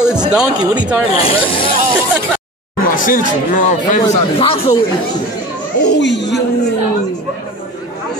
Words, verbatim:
It's donkey. What are you talking about, bro? My central. You know, I'm famous out there. Oh, yo.